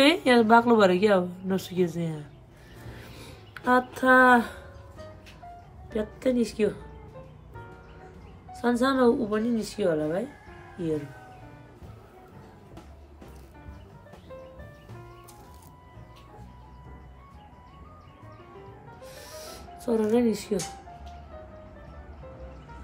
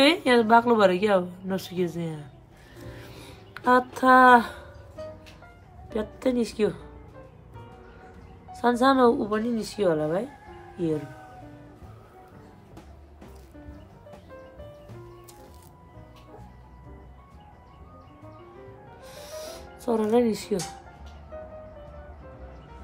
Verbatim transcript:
ए यहाँ बाक्लो भएर क्या अब नसुक्यो चाहिँ यहाँ अथा प्यात्तै निस्क्यो सानो ऊ पनि निस्क्यो होला भाइ हेर चरा निस्क्यो